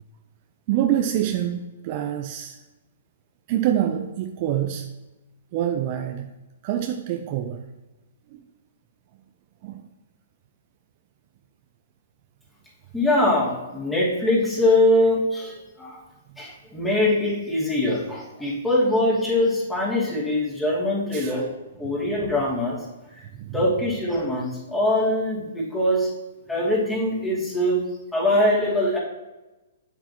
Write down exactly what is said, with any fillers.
Globalization plus internal equals worldwide culture takeover. Yeah, Netflix uh, made it easier. People watch uh, Spanish series, German thriller, Korean dramas, Turkish romance, all because everything is uh, available